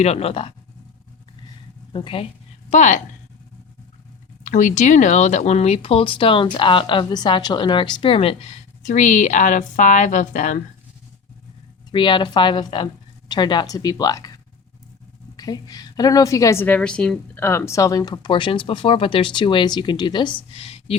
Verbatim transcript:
We don't know that. Okay? But we do know that when we pulled stones out of the satchel in our experiment, three out of five of them, three out of five of them turned out to be black. Okay? I don't know if you guys have ever seen um, solving proportions before, but there's two ways you can do this. You